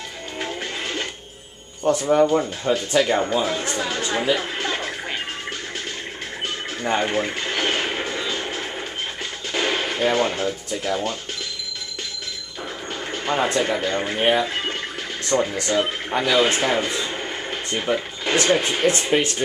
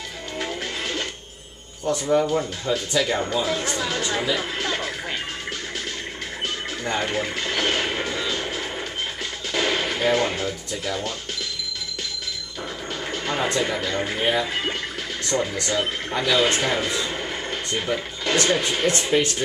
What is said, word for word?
Well, so that wouldn't hurt to take out one of these things, wouldn't it? Nah, it wouldn't. Yeah, it wouldn't hurt to take out one. Why not take out the other one? Yeah. Sorting this up. I know it's kind of... See, but this guy, it's basically...